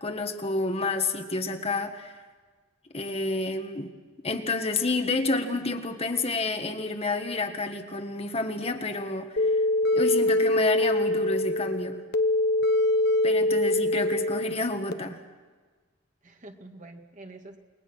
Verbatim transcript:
conozco más sitios acá. Eh, entonces sí, de hecho algún tiempo pensé en irme a vivir a Cali con mi familia, pero hoy siento que me daría muy duro ese cambio. Pero entonces sí creo que escogería Bogotá. Bueno, en eso